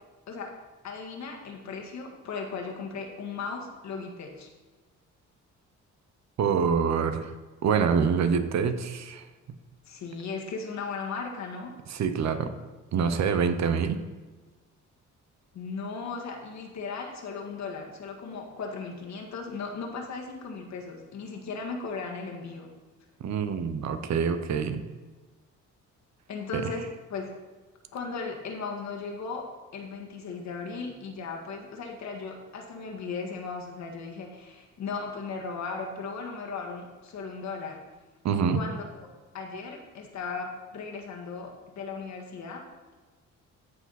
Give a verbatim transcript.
O sea, adivina el precio por el cual yo compré un mouse Logitech. Por, bueno, Logitech, Sí, es que es una buena marca, ¿no? sí, claro. No sé, veinte mil. No, o sea, literal, solo un dólar, solo como cuatro mil quinientos, no, no pasa de cinco mil pesos y ni siquiera me cobraron el envío. Mm, ok, ok. Entonces, Eh, pues, cuando el, el mouse no llegó el veintiséis de abril y ya, pues, o sea, literal, yo hasta me olvidé de ese mouse, o sea, yo dije, no, pues me robaron, pero bueno, me robaron solo un dólar. ujú. Cuando ayer estaba regresando de la universidad,